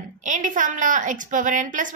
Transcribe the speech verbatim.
ఏంటి formula? X power ఎన్ plus